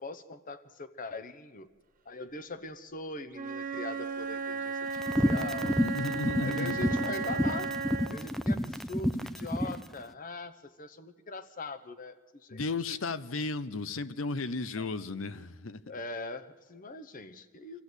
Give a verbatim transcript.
Posso contar com seu carinho? Aí eu, Deus te abençoe, menina criada pela inteligência artificial. Aí a gente vai lá, que absurdo, que idiota. Ah, você achou muito engraçado, né? Gente, Deus está vendo, sempre tem um religioso, né? É, assim, mas gente, que isso?